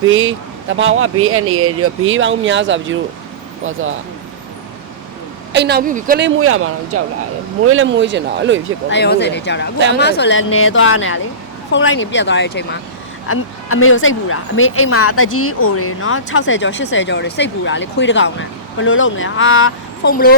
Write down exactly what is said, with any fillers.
ဘေးတဘာဝဘေးအန္တရာယ်ဘေးပေါင်းများစွာပြီးတို့ဟောဆိုတာအိမ်နောက်ပြီးကလေးမွေးရမှာတော့ကြောက်လာတယ်မွေးလဲမွေးချင်တာအဲ့လိုဖြစ်ကုန်တယ်အယောစိတ်တွေကြောက်တာအခုအမဆိုလဲနဲသွားနေရလေဖုန်းလိုက်နေပြတ်သွားတဲ့အချိန်မှာအမေကိုစိတ်ပူတာအမေအိမ်မှာအသက်ကြီးအိုတွေနော်၆၀ကျော်၈၀ကျော်တွေစိတ်ပူတာလေခွေးတကောင်နဲ့ဘယ်လိုလုပ်မလဲဟာဖုန်းမလို့